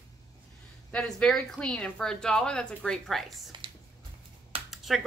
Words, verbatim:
That is very clean, and for a dollar, that's a great price.